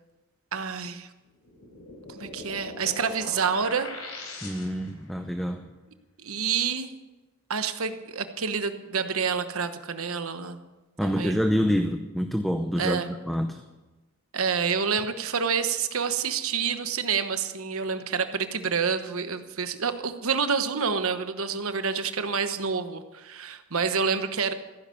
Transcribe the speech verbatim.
Ai, como é que é? A Escravizaura. Hum, ah, legal. E acho que foi aquele da Gabriela Cravo e Canela lá Ah, mas eu já também. li o livro. Muito bom, do Jorge É, Amado. é, eu lembro que foram esses que eu assisti no cinema, assim. Eu lembro que era preto e branco. eu fui assi- Ah, o Veludo Azul não, né? O Veludo Azul, na verdade, acho que era o mais novo. Mas eu lembro que era.